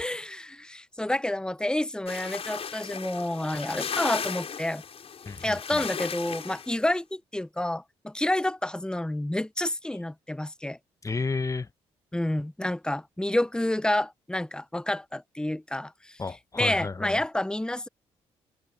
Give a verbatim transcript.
そうだけどもテニスもやめちゃったし、もうやるかと思ってやったんだけど、まあ、意外にっていうか、まあ、嫌いだったはずなのにめっちゃ好きになってバスケ。えー、うん、なんか魅力がなんか分かったっていうか、で、はいはいはい、まあ、やっぱみんな